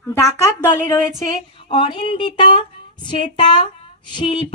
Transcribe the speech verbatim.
ডাকাত দলে রয়েছে অরিন্দিতা, শ্বেতা, শিল্পা।